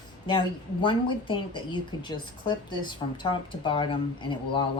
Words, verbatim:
Now, one would think that you could just clip this from top to bottom and it will all